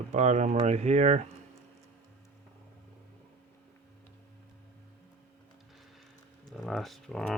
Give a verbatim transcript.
the bottom right here. The last one.